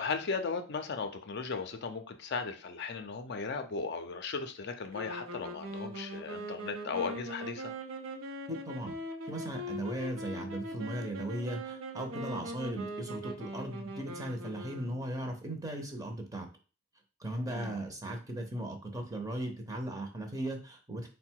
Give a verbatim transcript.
هل في أدوات مثلًا أو تكنولوجيا بسيطة ممكن تساعد الفلاحين إن هم يراقبوا أو يرشدوا استهلاك المَيّة حتى لو ما عندهمش إنترنت أو أجهزة حديثة؟ أكيد طبعًا، في مثلًا أدوات زي عدادات المَيَّة اليدوية أو كده العصاير اللي بتقيس رطوبة الأرض، دي بتساعد الفلاحين إن هو يعرف إمتى يسقي الأرض بتاعته، وكمان إمم. بقى ساعات كده في مؤقتات للري بتتعلق على الحنفية وبت